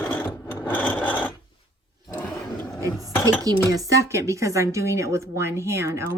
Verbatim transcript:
It's taking me a second because I'm doing it with one hand. Oh